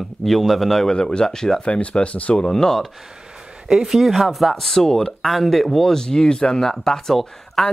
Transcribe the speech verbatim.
you'll never know whether it was actually that famous person's sword or not. If you have that sword and it was used in that battle, and